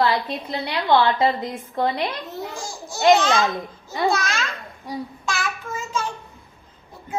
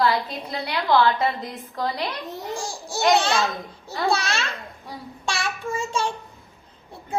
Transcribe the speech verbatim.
బకెట్లోనే water తీసుకొని వెళ్ళాలి.